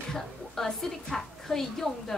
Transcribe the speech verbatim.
可呃 C I V I C 卡可以用的